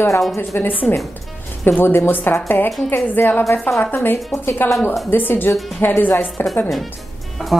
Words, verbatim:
melhorar o rejuvenescimento. Eu vou demonstrar técnicas e ela vai falar também por que ela decidiu realizar esse tratamento.